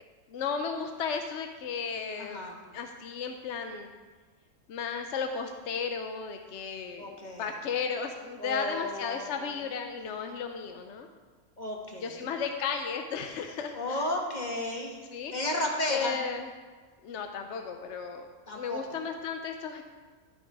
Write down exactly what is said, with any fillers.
No me gusta eso de que Ajá. así en plan más a lo costero, de que Ok. vaqueros, da demasiado esa Oh, vibra y no es lo mío, ¿no? ok. Yo soy más de calle, Ok. ¿sí? Ella rapea. Eh, no, tampoco, pero me gustan Tampoco. bastante estos.